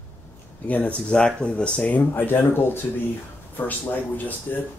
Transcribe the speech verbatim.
Again, it's exactly the same, identical to the first leg we just did.